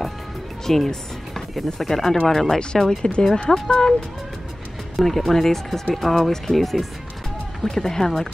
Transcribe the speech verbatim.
Genius. Goodness, look at underwater light show we could do. How fun! I'm gonna get one of these because we always can use these. Look at, they have like